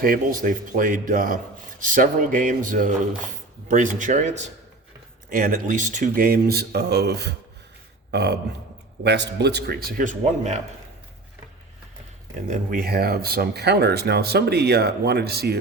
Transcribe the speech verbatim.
tables. They've played uh, several games of Brazen Chariots and at least two games of um, Last Blitzkrieg. So here's one map. And then we have some counters. Now, somebody uh, wanted to see